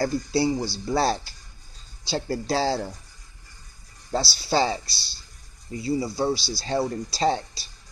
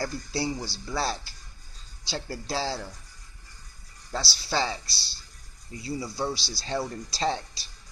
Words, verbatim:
everything was black. Check the data. That's facts. The universe is held intact.